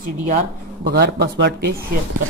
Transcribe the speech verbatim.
C D R बगैर password के share कर